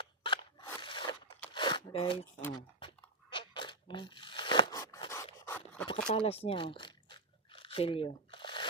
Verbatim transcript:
Guys, oh. Hmm. Napakatalas niya. Silyo.